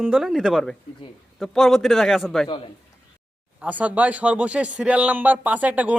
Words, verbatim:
সুন্দর নিতে পারবে। জি তো পরবর্তীতে দেখে আসাদ ভাই। চলেন আসাদ ভাই সর্বশেষ সিরিয়াল নাম্বার পাঁচে একটা